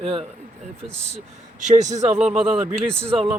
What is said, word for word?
e, şeysiz avlanmadan da bilinçsiz avlanmadan